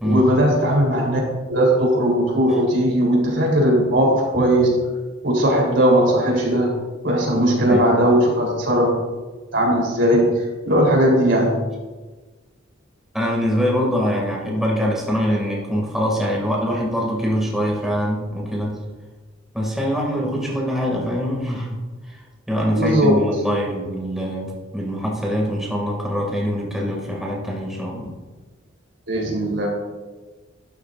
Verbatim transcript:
مم. وبدأت تتعامل مع الناس، بدأت تخرج وتروح وتيجي وانت فاكر المواقف كويس، وتصاحب ده وما تصاحبش ده، ويحصل مشكلة مع ده وشوف هتتصرف تتعامل ازاي، اللي هو الحاجات دي يعني. انا بالنسبه لي برضه يعني احب ارجع للثانوي، لان يكون خلاص يعني الوا- الواحد برضه كبر شويه فعلا وكده. بس يعني الواحد ما بياخدش كل حاجه، فاهم؟ يعني انا سعيد جدا بالظبط. والله بال- بالمحادثه ديت، وان شاء الله نكررها تاني ونتكلم في حاجات تانية ان شاء الله. بإذن الله.